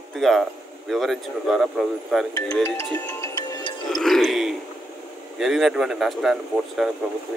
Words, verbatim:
పూర్తిగా వివరించడం ద్వారా ప్రభుత్వానికి నివేదించి ఈ జరిగినటువంటి నష్టాన్ని పోడ్చడానికి ప్రభుత్వం